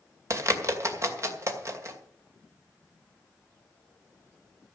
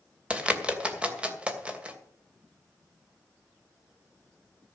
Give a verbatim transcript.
(no speech)